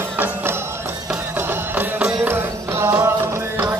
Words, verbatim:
(no speech)